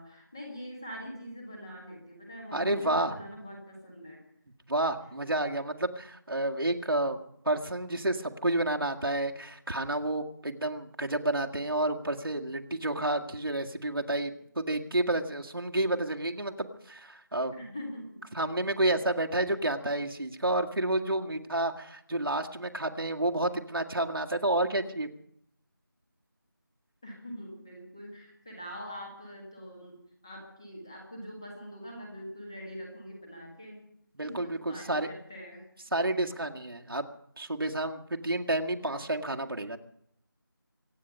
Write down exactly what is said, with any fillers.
मैं ये सारी चीज़ें बना लेती हूँ, पता है मुझे अरे खाना वाह! बनाना बहुत पसंद है। वाह! मज़ा आ गया मतलब अ, एक पर्सन जिसे सब कुछ बनाना आता है, खाना वो एकदम गज़ब बनाते हैं और ऊपर से लिट्टी-चोखा की जो रेसिपी बताई, तो देख के ही पता च सुन के ही पता चल गया कि मतलब अ, सामने में कोई ऐसा बैठा है जो ज्ञाता है इस चीज़ का और फिर वो जो मीठा जो लास्ट में खाते हैं, वो बहुत इतना अच्छा बनाता है, तो और क्या चाहिए? बिल्कुल, फिर आओ आप तो आपकी आपको जो पसंद होगा मैं बिल्कुल रेडी रखूँगी बना के। बिल्कुल, बिल्कुल, पार्टी सारे करते हैं। सारी डिश खानी है। अब सुबह-शाम फिर तीन टाइम नहीं पाँच टाइम खाना पड़ेगा।